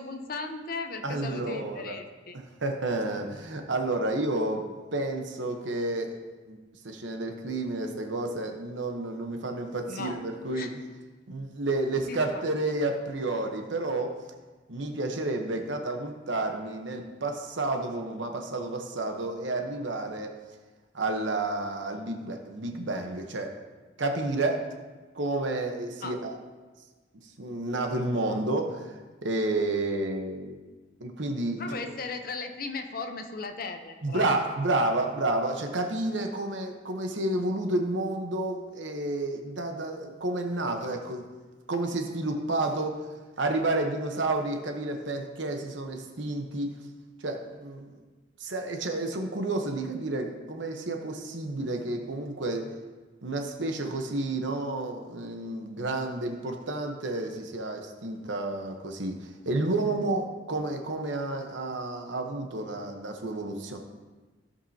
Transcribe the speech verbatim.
pulsante per cosa Allora, utilizzeresti? allora io penso che queste scene del crimine, queste cose non, non mi fanno impazzire, No, per cui le, le sì, scarterei a priori, però mi piacerebbe catapultarmi nel passato, come ma passato passato, e arrivare alla- al Big Bang, Big Bang, cioè capire come ah, sia nato il mondo e quindi proprio essere tra le prime forme sulla Terra, insomma. Bra- brava, brava, cioè capire come, come si è evoluto il mondo e da, da- come è nato, ecco, come si è sviluppato, arrivare ai dinosauri e capire perché si sono estinti, cioè, mh, se- cioè, sono curioso di capire come sia possibile che comunque una specie così, no, ehm, grande, importante, si sia estinta così. E l'uomo come, come ha, ha- ha avuto la, la sua evoluzione?